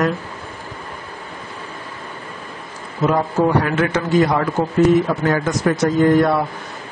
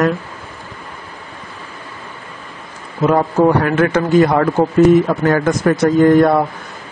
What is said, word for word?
और आपको hand written की हार्ड कॉपी अपने एड्रेस पे चाहिए या